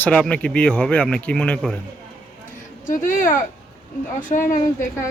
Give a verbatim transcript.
Sir আপনার কি বিয়ে হবে, আপনি কি মনে করেন? যদি অসহায় মানুষ দেখা